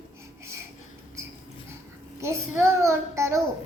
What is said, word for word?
కిస్లు ఉంటారు.